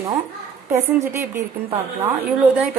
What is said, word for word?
பிசைஞ்சிட்டு எப்படி இருக்குன்னு பார்க்கலாம். இவ்வளோதான். இப்போ